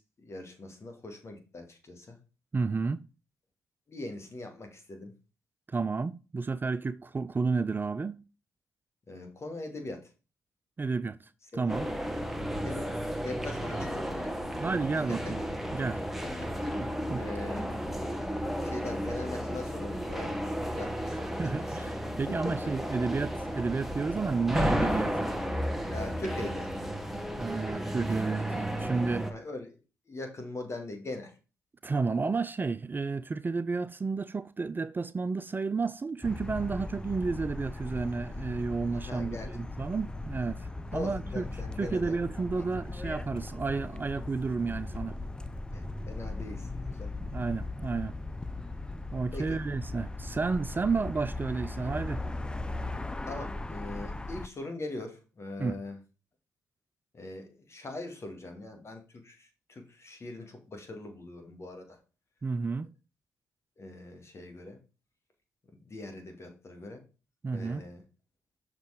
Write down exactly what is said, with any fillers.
yarışmasında hoşuma gitti açıkçası. Hı hı. Bir yenisini yapmak istedim. Tamam. Bu seferki ko- konu nedir abi? Ee, konu edebiyat. Edebiyat. Senin Tamam. yaklaşmamak istedim. Hadi gel bakalım. Gel. Hı. Şeyden dayanamadan sorayım. Peki ama şey edebiyat edebiyat diyoruz ama ne edebiyatı? Ya, Türk edebiyatı. Ha, Türk edebiyatı. Şimdi Yani öyle yakın, modern değil, genel. tamam ama şey e, Türk edebiyatında çok de, deplasmanda sayılmazsın çünkü ben daha çok İngiliz edebiyatı üzerine e, yoğunlaşan Ha, bir gerçi. insanım. Evet. Ama Olsun Türk canım, sen Türk gene de edebiyatında da şey yaparız. Ay, ayak uydururum yani sana. fena değilsin. Güzel. Aynen, aynen. Okey Peki. öyleyse. Sen sen ba- başla öyleyse. Haydi. Tamam. Ee, ilk sorun geliyor. Hı. Ee, e, şair soracağım ya. Ben Türk Türk şiirini çok başarılı buluyorum bu arada. Hı hı. Ee, şeye göre. Diğer edebiyatlara göre. Hı hı. Ee,